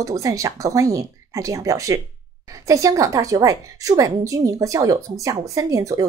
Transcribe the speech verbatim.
度赞赏和欢迎。他这样表示。在香港大学外，数百名居民和校友从下午三点左右